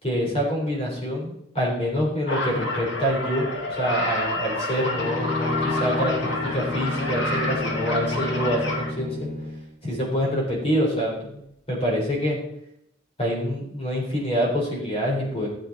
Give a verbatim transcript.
que esa combinación, al menos en lo que respecta al yo, o sea, al, al ser, no, no quizá características físicas, etcétera, sino a ese yo, a esa conciencia, sí se pueden repetir, o sea, me parece que hay un- una infinidad de posibilidades y pues